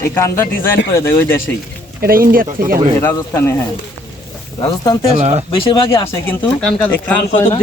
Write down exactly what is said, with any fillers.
এই কানটা ডিজাইন করে দেয় ওই দেশেই, এটা ইন্ডিয়া থেকে, রাজস্থানে। হ্যাঁ, রাজস্থান থেকে বেশিরভাগই আসে, কিন্তু এই কান কত